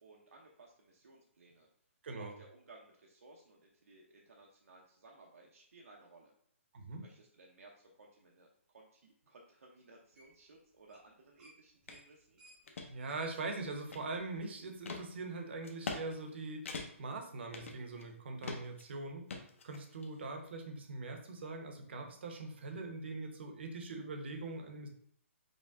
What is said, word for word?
Und angepasste Missionspläne und auch Genau. der Umgang mit Ressourcen und intelli- internationalen Zusammenarbeit spielen eine Rolle. Mhm. Möchtest du denn mehr zur Kontamina Konti Kontaminationsschutz oder anderen ethischen Themen wissen? Ja, ich weiß nicht. Also vor allem mich jetzt interessieren halt eigentlich eher so die Maßnahmen jetzt gegen so eine Kontamination. Könntest du da vielleicht ein bisschen mehr zu sagen? Also gab es da schon Fälle, in denen jetzt so ethische Überlegungen an